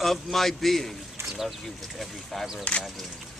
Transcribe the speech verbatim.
of my being. I love you with every fiber of my being.